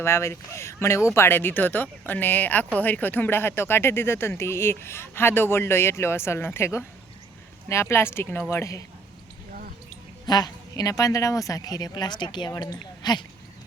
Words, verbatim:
વાવેરી મને ઉપાડે દીધો હતો અને આખો હરખો થુંબડા હાથો કાઢી દીધો હતો ને એ હાદો વડલો એટલો અસલનો થઈ ગયો ને આ પ્લાસ્ટિકનો વડ છે હા એના પાંદડા ઓછા ખીરે પ્લાસ્ટિકિયા વડના હાલ